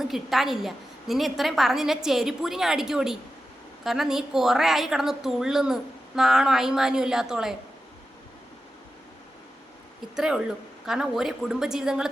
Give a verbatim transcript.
കിട്ടാനില്ല. നിന്നെ ഇത്രയും പറഞ്ഞ് നിന്നെ ചെരിപ്പൂരി ഞാൻ അടിക്കോടി. കാരണം നീ കുറേ ആയി കിടന്ന് തുള്ളുന്ന്, നാണോ അയ്മാനിയും ഇല്ലാത്തോളെ. ഇത്രയേ ഉള്ളൂ. കാരണം ഓരോ കുടുംബജീവിതങ്ങൾ